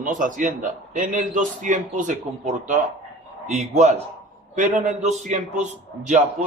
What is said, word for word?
Hacienda. En el dos tiempos se comporta igual, pero en el dos tiempos ya